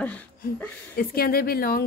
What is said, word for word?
इसके अंदर भी लौंग